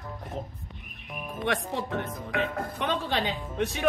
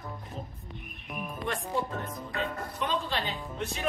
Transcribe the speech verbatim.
ここがスポットですので、この子がね、後ろ